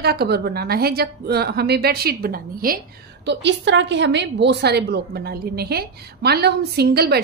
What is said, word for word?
का कवर बनाना है, जब हमें बेडशीट बनानी है तो इस तरह के हमें बहुत सारे ब्लॉक बना लेने हैं। मान लो हम सिंगल बेड